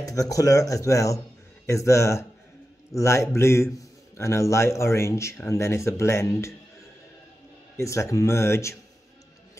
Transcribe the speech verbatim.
The color as well is the light blue and a light orange, and then it's a blend. It's like a merge.